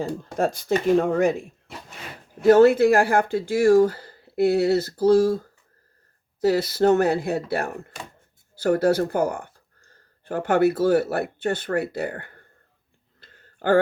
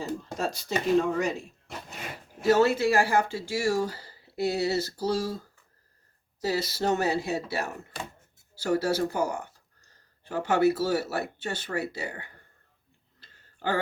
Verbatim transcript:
And that's sticking already. The only thing I have to do is glue this snowman head down so it doesn't fall off. So I'll probably glue it like just right there.